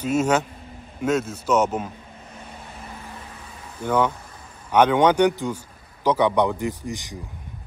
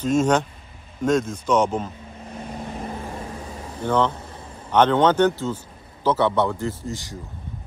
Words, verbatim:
ihe na-disturb m. You know, I've been wanting to talk about this issue